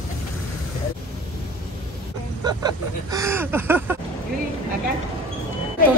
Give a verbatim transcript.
Yuri, makan.